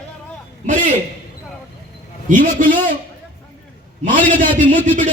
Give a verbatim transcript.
మరి యువకులు మాదిగ జాతి మూర్తి